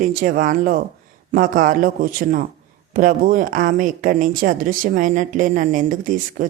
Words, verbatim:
పుట్టించే వానలో మా కారులో కూర్చున్నాం. ప్రభు, ఆమె ఇక్కడి నుంచి అదృశ్యమైనట్లే నన్ను ఎందుకు తీసుకు